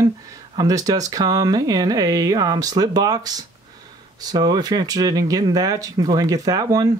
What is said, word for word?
Um, this does come in a um, slip box, so if you're interested in getting that, you can go ahead and get that one.